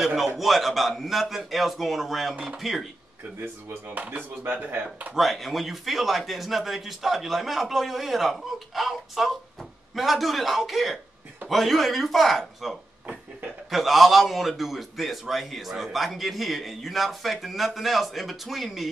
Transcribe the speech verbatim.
don't know what about nothing else going around me, period. Cause this is what's gonna, this is what's about to happen. Right, and when you feel like that, there's nothing that can stop you. Like, man, I'll blow your head off. I don't, I don't, so, man, I do this. I don't care. Well, you ain't you fired. So, cause all I want to do is this right here. So right. If I can get here and you're not affecting nothing else in between me.